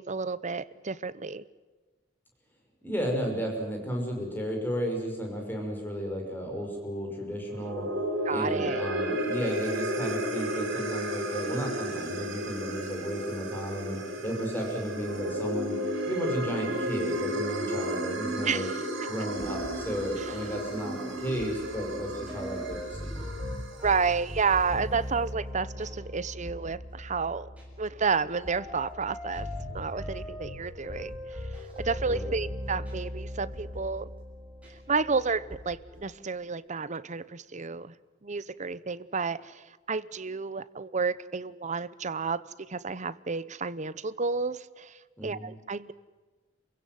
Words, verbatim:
a little bit differently. Yeah, no, definitely. That comes with the territory. It's just like my family's really like uh, old school, traditional, Got and it. um, yeah, they just kind of think that sometimes like uh, well, not sometimes. I do think that it's like wasting my time, and their perception of me is like someone pretty much a giant kid, like a man child, like who's never grown up. So I mean, that's not the case, but that's just how like they perceive it. Right. Yeah. And that sounds like that's just an issue with how, with them and their thought process, not with anything that you're doing. I definitely Right. think that maybe some people, my goals aren't like necessarily like that. I'm not trying to pursue music or anything, but I do work a lot of jobs because I have big financial goals. And Mm-hmm. I